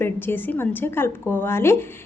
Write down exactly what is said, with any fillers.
Spread చేసి మంచిగా కలుపుకోవాలి.